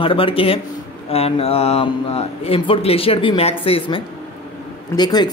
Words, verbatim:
भर भर के है। एंड एम फोर्ट ग्लेशियर भी मैक्स है इसमें। देखो